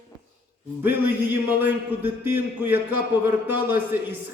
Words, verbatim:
Вбили її маленьку дитинку, яка поверталася із